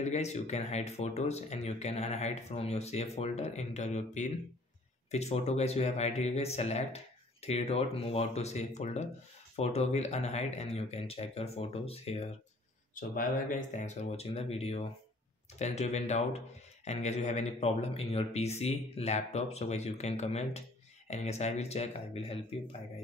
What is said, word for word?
Guys, you can hide photos and you can unhide from your save folder. Enter your pin, which photo guys you have hidden. Guys, select three dot, move out to save folder. Photo will unhide and you can check your photos here. So bye bye guys, thanks for watching the video. Friends, do you have any doubt and guys you have any problem in your P C, laptop, so guys you can comment and guys I will check, I will help you. Bye guys.